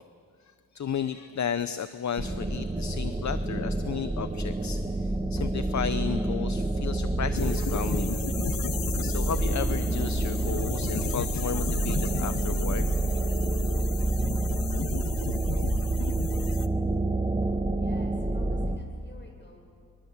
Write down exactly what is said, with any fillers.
Too many plans at once create the same clutter as the many objects. Simplifying goals feels surprisingly calming. So have you ever reduced your goals and felt more motivated afterward?